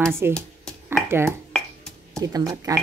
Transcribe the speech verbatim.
masih ada di tempat karya.